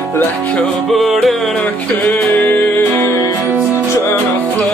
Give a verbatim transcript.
like a bird in a cage.